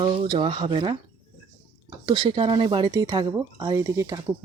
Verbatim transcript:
যাওয়া হবে না, তো সে কারণে বাড়িতেই থাকবো। আর এইদিকে কাকু